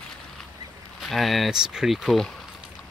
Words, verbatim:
and it's pretty cool.